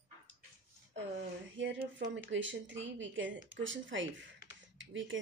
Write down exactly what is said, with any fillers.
Uh, here from equation three we can, question five, we can